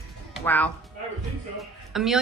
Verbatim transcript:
Wow. I would think so. Amelia